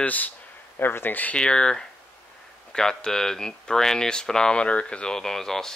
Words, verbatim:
Everything's here. Got the brand new speedometer because the old one was all